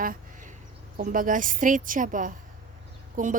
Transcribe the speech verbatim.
kumbaga straight siya ba. Kung